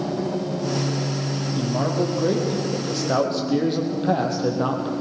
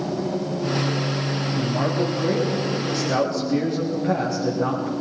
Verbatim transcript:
In Marble Creek, the stout steers of the past had not